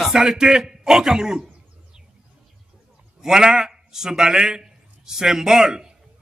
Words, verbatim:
Saleté au Cameroun. Voilà ce ballet symbole